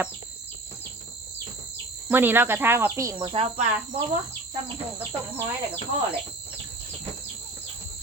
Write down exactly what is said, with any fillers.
เมื่อนี้เรากระทางว่าปีกบ่เศร้าปลาบ่บ่จำหงกับต้มห้อยอะไรกับพ่อแหละ